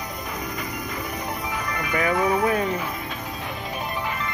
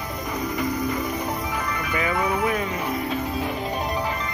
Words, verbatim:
A bad little wind.